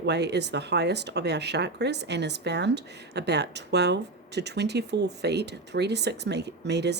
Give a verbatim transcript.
way is the highest of our chakras and is found about twelve to twenty-four feet, three to six meters